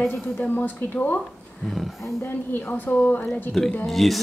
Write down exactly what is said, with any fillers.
allergic to the mosquito, mm. and then he also allergic the to the yeast.